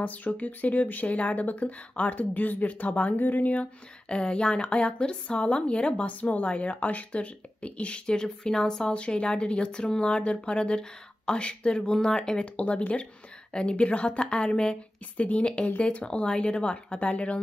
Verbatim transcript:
çok yükseliyor. Bir şeylerde bakın artık düz bir taban görünüyor. Ee, yani ayakları sağlam yere basma olayları, aşktır, iştir, finansal şeylerdir, yatırımlardır, paradır, aşktır, bunlar evet olabilir. Yani bir rahata erme, istediğini elde etme olayları var. Haberler alın.